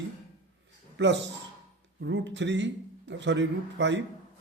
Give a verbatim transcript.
plus root three sorry root five